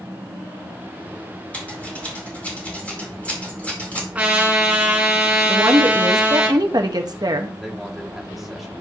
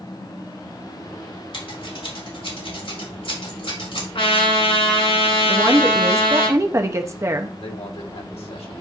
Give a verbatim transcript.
The one that knows that anybody gets there. They wanted happy sessions.